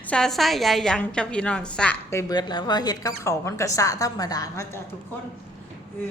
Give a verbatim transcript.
ซาไส้ยายยังเจ้าพี่น้องสะไปเบิดแล้วเพราะเฮ็ดกับเขามันก็สะธรรมดาเนาะจ้ะทุกคน